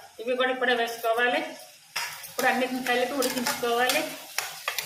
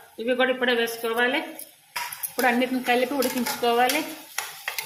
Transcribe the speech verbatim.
ఇవి కూడా ఇప్పుడే వేసుకోవాలి. ఇప్పుడు అన్నిటిని కలిపి ఉడికించుకోవాలి.